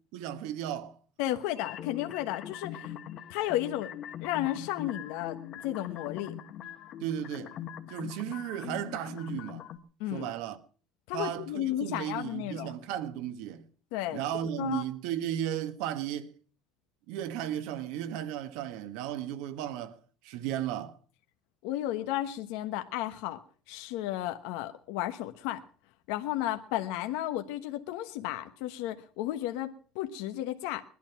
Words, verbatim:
不想睡觉。对，会的，肯定会的，就是它有一种让人上瘾的这种魔力。对对对，就是其实还是大数据嘛，说嗯，白了，它会推它推你想要的送给你内容。你想看的东西，对，然后呢，比如说，你对这些话题越看越上瘾，越看上上瘾，然后你就会忘了时间了。我有一段时间的爱好是呃玩手串，然后呢，本来呢我对这个东西吧，就是我会觉得不值这个价，